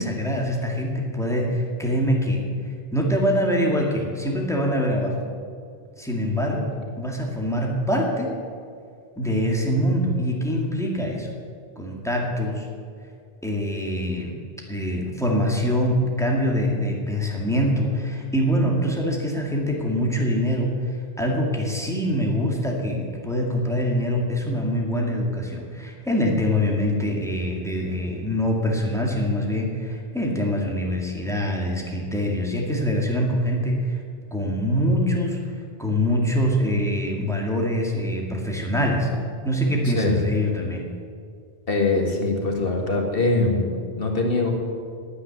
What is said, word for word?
desagradas a esta gente, puede, créeme que no te van a ver igual que ellos, siempre te van a ver abajo. Sin embargo, vas a formar parte de ese mundo. ¿Y qué implica eso? Contactos, eh, eh, formación, cambio de, de pensamiento. Y bueno, tú sabes que esta gente con mucho dinero, algo que sí me gusta que, que pueden comprar el dinero es una muy buena educación. En el tema obviamente eh, de, de, no personal, sino más bien en temas de universidades, criterios, ya que se relacionan con gente con muchos, con muchos eh, valores eh, profesionales. No sé qué piensas sí. de ello también. Eh, sí, pues la verdad, eh, no te niego